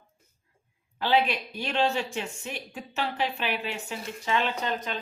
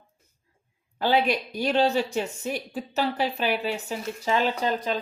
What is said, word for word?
అలాగే ఈరోజు వచ్చేసి గుత్తొంకాయ ఫ్రైడ్ రైస్ అండి. చాలా చాలా చాలా